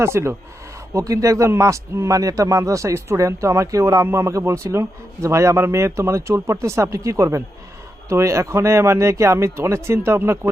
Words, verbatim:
ছিল, ও কিন্তু একজন মাস্ট মানে একটা মাদ্রাসা স্টুডেন্ট। তো আমাকে ওর আম্মু আমাকে বলছিল যে ভাই আমার মেয়ের তো মানে চুল পড়তেছে, আপনি কি করবেন? তো এখন মানে কি আমি অনেক চিন্তা ভাবনা